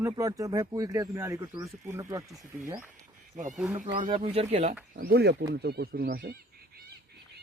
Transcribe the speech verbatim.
पूर्ण प्लॉटचं भरपूर इकडे तुम्ही अलीकडे थोडंसं पूर्ण प्लॉटची शूटिंग घ्या बघा. पूर्ण प्लॉट जर आपण विचार केला गोल घ्या पूर्ण चौकोन फिरून असं